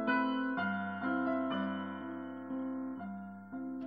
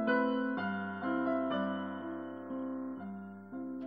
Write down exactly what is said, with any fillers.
(no speech)